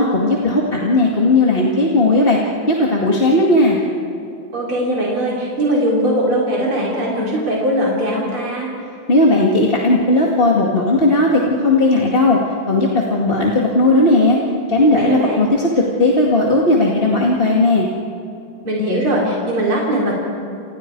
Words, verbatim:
cũng giúp là hút ẩm nè, cũng như là hạn chế mùi á bạn, nhất là vào buổi sáng đó nha. Ok nha bạn ơi, nhưng mà dùng vôi bột lâu ngày đó bạn có ảnh hưởng sức khỏe của lợn gà không ta? Nếu mà bạn chỉ rải một cái lớp vôi bột mỏng thôi đó thì cũng không gây hại đâu, còn giúp là phòng bệnh cho vật nuôi nữa nè. Tránh để là vật nuôi tiếp xúc trực tiếp với vôi ướt nha bạn, để đảm bảo an toàn nè. Mình hiểu rồi, nhưng mà lát này mà